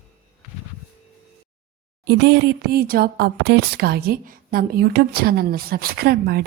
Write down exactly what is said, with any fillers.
ಇದೇ ರೀತಿ ಜಾಬ್ ಅಪ್ಡೇಟ್ಸ್ಗಾಗಿ ನಮ್ಮ ಯೂಟ್ಯೂಬ್ ಚಾನಲ್ನ ಸಬ್ಸ್ಕ್ರೈಬ್ ಮಾಡಿ.